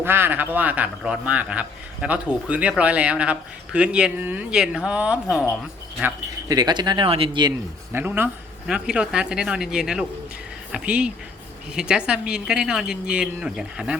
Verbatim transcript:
ผ้านะครับเพราะว่าอากาศมันร้อนมากนะครับแล้วก็ถูพื้นเรียบร้อยแล้วนะครับพื้นเย็นเย็นหอมหอมนะครับเด็กๆก็จะได้นอนเย็นๆนะลูกเนาะนะพี่โรตัสจะได้นอนเย็นๆนะลูกอ่ะพี่จัสมินก็ได้นอนเย็นๆเหมือนกันหันหน้า